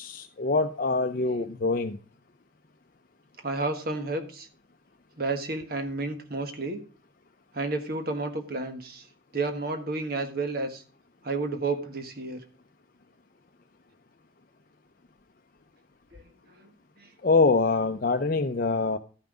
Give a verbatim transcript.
What are you growing? I have some herbs, basil and mint mostly, and a few tomato plants. They are not doing as well as I would hope this year. Oh, uh, gardening. Uh,